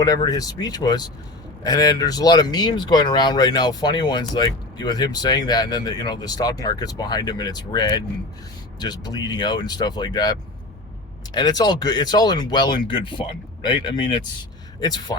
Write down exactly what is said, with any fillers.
whatever his speech was. And then there's a lot of memes going around right now, funny ones, like with him saying that, and then the, you know, the stock market's behind him and it's red and just bleeding out and stuff like that. And it's all good. It's all in well and good fun, right? I mean, it's it's fun.